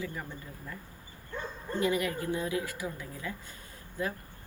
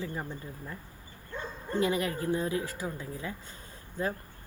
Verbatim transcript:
Comment ഇടണേ. ഇങ്ങനെ കഴിക്കുന്നവർ ഇഷ്ടമുണ്ടെങ്കിൽ ഇത്